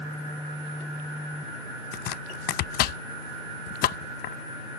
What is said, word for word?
(no speech)